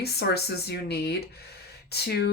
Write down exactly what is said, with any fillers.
resources you need to